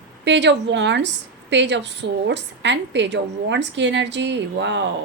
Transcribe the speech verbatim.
Page of Wands, Page of Swords and Page of Wands की energy. Wow.